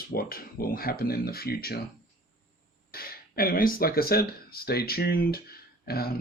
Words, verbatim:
what will happen in the future. Anyways, like I said, stay tuned. Um,